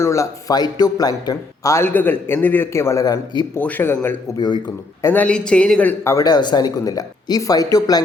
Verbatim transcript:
ുള്ള phyto plankton, ആൽഗകൾ എന്നിവയൊക്കെ വളരാൻ ഈ പോഷകങ്ങൾ ഉപയോഗിക്കുന്നു. എന്നാൽ ഈ ചെയിനുകൾ അവിടെ അവസാനിക്കുന്നില്ല. ഈ ഫൈറ്റോ പ്ലാങ്ക്ടൺ